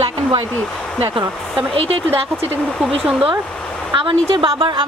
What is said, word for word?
Black and হোয়াইটই দেখানো। তবে এইটা একটু দেখাচ্ছি, এটা কিন্তু খুবই সুন্দর। আমার নিজের বাবার